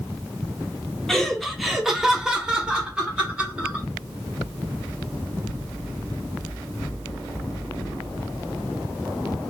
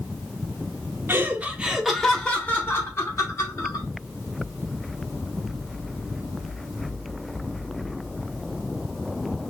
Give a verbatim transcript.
(no speech)